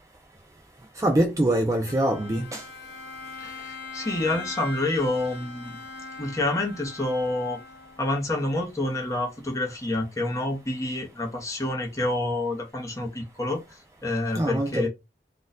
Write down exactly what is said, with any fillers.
Fabio, e tu hai qualche hobby? Sì, Alessandro, io mh, ultimamente sto avanzando molto nella fotografia, che è un hobby, una passione che ho da quando sono piccolo, eh, Ah, molto perché